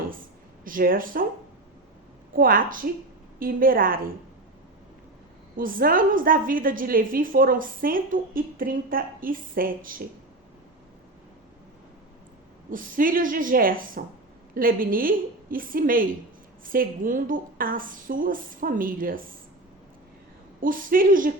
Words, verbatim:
Gerson, Coate e Merari. Os anos da vida de Levi foram cento e trinta e sete. Os filhos de Gerson, Libni e Simei, segundo as suas famílias. Os filhos de